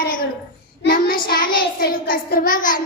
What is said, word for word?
ನಮ್ಮ ಶಾಲೆ ಹೆಸರು ಕಸ್ತೂರ್ಬಾ ಗಾಂಧಿ